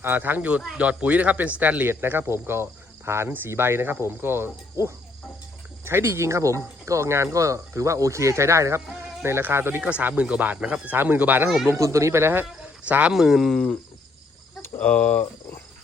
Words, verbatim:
อ่าทั้งหยดหยอดปุ๋ยนะครับเป็นสแตนเลสนะครับผมก็ผานสีใบนะครับผมก็อู้ใช้ดีจริงครับผมก็งานก็ถือว่าโอเคใช้ได้นะครับในราคาตัวนี้ก็สามหมื่นกว่าบาทนะครับสามหมื่นกว่าบาทนะผมลงทุนตัวนี้ไปแล้วฮะสามหมื่นเอ่อ